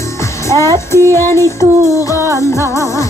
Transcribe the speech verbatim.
at the end tuğanlar